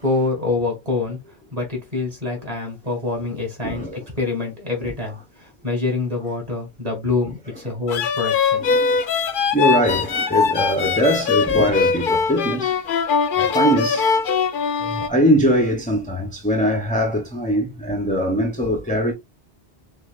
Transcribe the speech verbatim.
pour over cone, but it feels like I am performing a science experiment every time. Measuring the water, the bloom, it's a whole production. You're right. It uh, does require a bit of fitness, uh, fineness. I enjoy it sometimes when I have the time and the mental clarity.